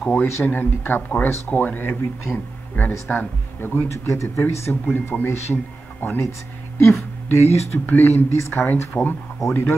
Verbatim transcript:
score, Asian handicap, correct score and everything. You understand? You're going to get a very simple information on it. If they used to play in this current form or they don't